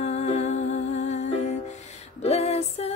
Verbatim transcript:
Blessed